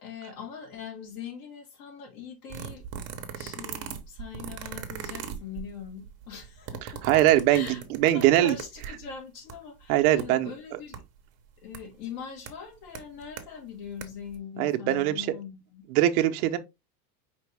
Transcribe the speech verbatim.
Ee, ama yani zengin insanlar iyi değil. Şimdi sen yine bana kızacaksın biliyorum. Hayır hayır ben ben genel çıkacağım için ama hayır hayır ben öyle bir e, imaj var da yani nereden biliyoruz zengin hayır ben öyle bir şey direkt öyle bir şey dem